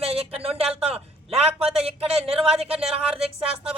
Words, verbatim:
ఇక్కడ నుండి వెళ్తాం, లేకపోతే ఇక్కడే నిర్వాధిక నిరాహార దీక్ష చేస్తాం.